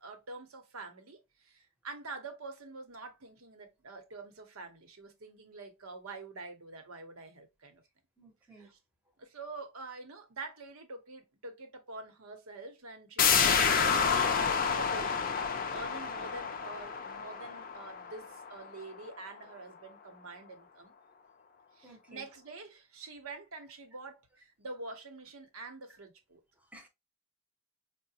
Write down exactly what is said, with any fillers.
uh, terms of family, and the other person was not thinking in the uh, terms of family. She was thinking like, uh, why would I do that, why would I help, kind of thing. Okay. So uh, you know that lady took it took it upon herself, and she earning more than uh, more than uh, this uh, lady and her husband combined income. Okay. Next day she went and she bought the washing machine and the fridge both.